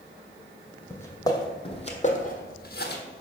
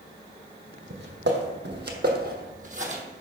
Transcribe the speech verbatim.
(no speech)